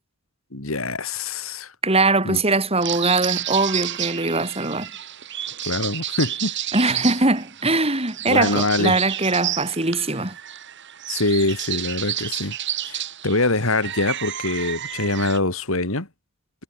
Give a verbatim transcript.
Yes. Claro, pues Mm, si era su abogado, es obvio que lo iba a salvar. claro. Era, Bueno, co- la Ale. verdad que era facilísima. Sí, sí, la verdad que sí. Te voy a dejar ya porque pucha, ya me ha dado sueño.